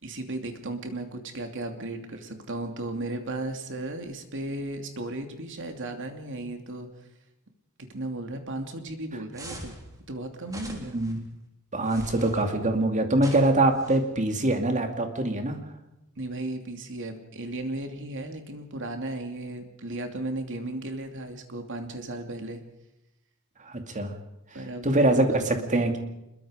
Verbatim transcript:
इसी पे देखता हूँ कि मैं कुछ क्या क्या अपग्रेड कर सकता हूँ। तो मेरे पास इस पे स्टोरेज भी शायद ज़्यादा नहीं है, ये तो कितना बोल रहा है, पाँच सौ जी बी बोल रहा है, तो, तो बहुत कम नहीं है। पाँच सौ तो काफ़ी कम हो गया। तो मैं कह रहा था आप पे पीसी है ना, लैपटॉप तो नहीं है ना? नहीं भाई, ये पीसी है, एलियनवेयर ही है लेकिन पुराना है। ये लिया तो मैंने गेमिंग के लिए था इसको पाँच छः साल पहले, अच्छा, पर तो अब फिर ऐसा कर सकते हैं कि